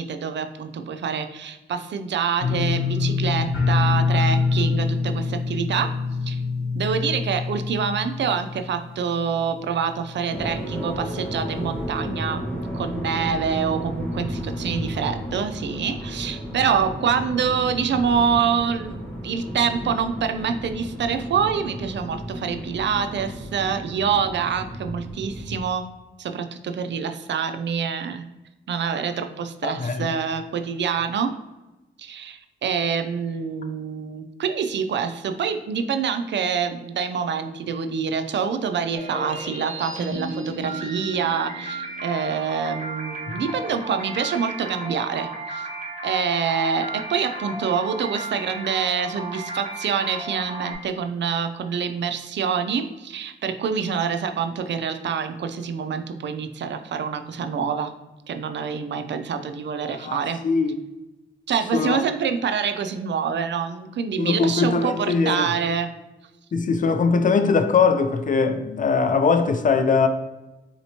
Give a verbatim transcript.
dove appunto puoi fare passeggiate, bicicletta, trekking, tutte queste attività. Devo dire che ultimamente ho anche fatto, provato a fare trekking o passeggiate in montagna con neve o comunque in situazioni di freddo, sì, però quando diciamo il tempo non permette di stare fuori mi piace molto fare Pilates, yoga anche moltissimo, soprattutto per rilassarmi e non avere troppo stress eh. quotidiano. E, quindi sì, questo. Poi dipende anche dai momenti, devo dire. Cioè, ho avuto varie fasi, la fase della fotografia, ehm, dipende un po', mi piace molto cambiare. E, e poi appunto ho avuto questa grande soddisfazione finalmente con, con le immersioni, per cui mi sono resa conto che in realtà in qualsiasi momento puoi iniziare a fare una cosa nuova che non avevi mai pensato di volere fare. Sì. Cioè possiamo sono... sempre imparare cose nuove, no? Quindi mi lascio un po' portare. Sì, sì, sono completamente d'accordo, perché eh, a volte sai la